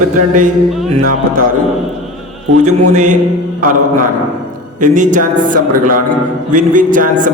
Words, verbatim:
മുപ്പത്തിരണ്ട് നാൽപ്പത്താറ് പൂജ്യം മൂന്ന് അറുപത്തിനാല് എന്നീ ചാൻസ് നമ്പറുകളാണ് വിൻ വിൻ ചാൻസ്